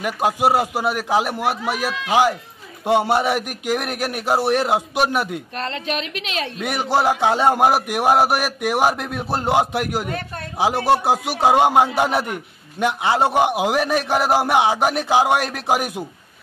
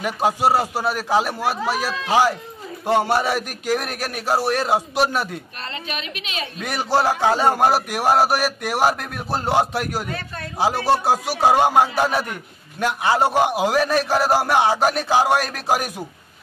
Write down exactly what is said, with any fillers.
ને કશો રસ્તો નથી. કાલે મોત મૈયત થાય તો અમારાથી કેવી રીતે નીકળવું એ રસ્તો જ નથી. બિલકુલ કાલે અમારો તહેવાર હતો એ તહેવાર બી બિલકુલ લોસ થઈ ગયો છે. આ લોકો કશું કરવા માંગતા નથી ને આ લોકો હવે નહીં કરે તો અમે આગળની કાર્યવાહી બી કરીશું.